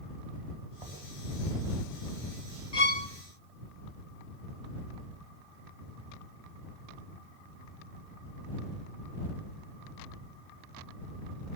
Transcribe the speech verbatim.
(no speech)